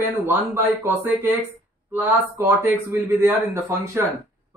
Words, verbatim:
one by cosec x plus cot x will be there in the function.